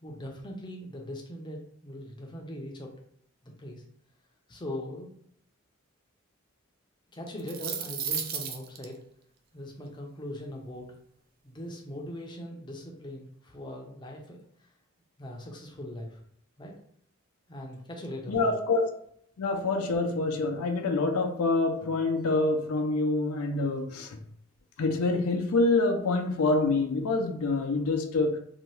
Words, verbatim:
would definitely the destined will definitely reach out the place. So catch you later. I going from outside. This is my conclusion about this motivation discipline for life, uh, successful life, right? And catch you later. Yeah, Bye. of course. Yeah, for sure, for sure. I get a lot of uh, point uh, from you, and uh, it's very helpful uh, point for me because uh, you just uh,